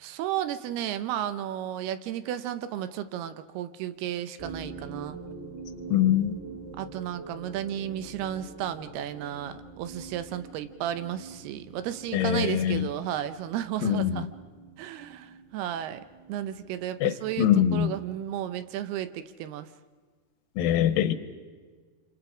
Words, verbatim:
そうですね。まあ、あの、焼肉屋さんとかもちょっとなんか高級系しかないかな。うん。あとなんか無駄にミシュランスターみたいなお寿司屋さんとかいっぱいありますし、私行かないですけえど、はい、そんなわー、うざわざ。ん。はい。なんですけど、やっぱそえ、ういうところがうん。もうめっちゃ増えてきてます。えーえ